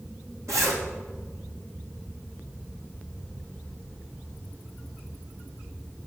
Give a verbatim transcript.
(no speech)